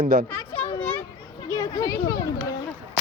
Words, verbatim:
Kaç oldu?